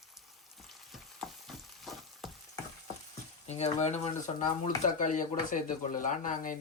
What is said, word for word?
நீங்கள் வேணுமென்று சொன்னால் முழு தக்காளியை கூட சேர்த்து கொள்ளலாம். நாங்கள்